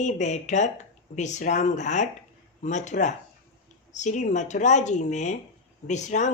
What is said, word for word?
बैठक विश्राम घाट मथुरा। श्री मथुरा जी में विश्राम